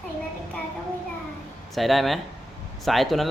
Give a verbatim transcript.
ใส่นาฬิกาก็ไม่ได้ใส่ได้ไหมสายตัวนั้น